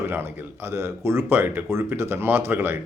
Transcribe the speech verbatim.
ാണെങ്കിൽ അത് കൊഴുപ്പായിട്ട് കൊഴുപ്പിൻ്റെ തന്മാത്രകളായിട്ട്